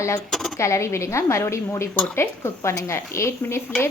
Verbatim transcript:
நல்லா கிளறி விடுங்க. மறுபடியும் மூடி போட்டு குக் பண்ணுங்கள். எயிட் மினிட்ஸ்லேயே